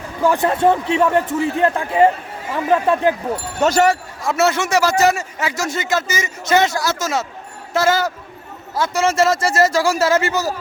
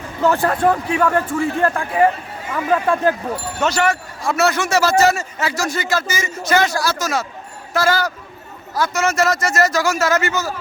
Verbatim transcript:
প্রশাসন কিভাবে চুরি দিয়ে থাকে আমরা তা দেখব। দর্শক, আপনারা শুনতে পাচ্ছেন একজন শিক্ষার্থীর শেষ আর্তনাদ। তারা আর্তনাদ জানাচ্ছে যে যখন তারা বিপদ